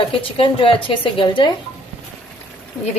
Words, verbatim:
ताकि चिकन जो है अच्छे से गल जाए। ये